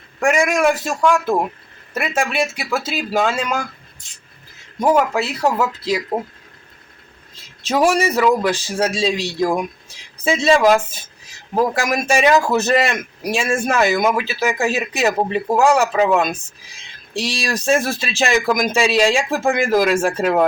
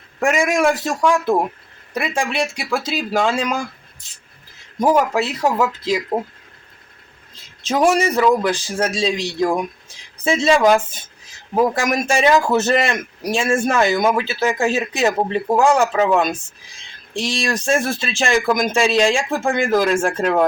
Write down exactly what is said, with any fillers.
Перерила всю хату, три таблетки потрібно, а нема. Вова поїхав в аптеку. Чого не зробиш задля відео? Все для вас. Бо в коментарях уже, я не знаю, мабуть, ото як огірки опублікувала Прованс. І все зустрічаю коментарі, а як ви помідори закриваєте?